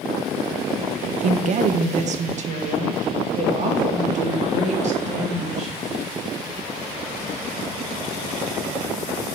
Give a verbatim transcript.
In getting this material, they often do great damage.